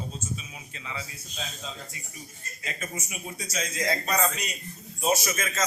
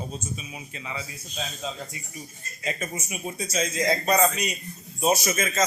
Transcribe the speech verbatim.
অবচেতন মনকে নাড়া দিয়েছে, তাই আমি তার কাছে একটু একটা প্রশ্ন করতে চাই যে একবার আপনি দর্শকের কাছে